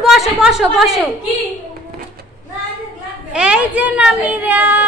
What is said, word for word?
বসো বসো বসো এই যে নামিরা।